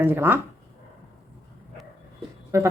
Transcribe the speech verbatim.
செஞ்சுக்கலாம். ஒரு